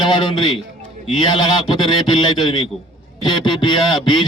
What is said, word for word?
ఇవాళ కాకపోతే రేపు ఇల్లు అవుతుంది మీకు. బీజేపీ